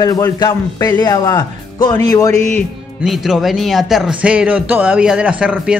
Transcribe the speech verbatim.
El Volcán peleaba con Ivory. Nitro venía tercero todavía de la Serpiente.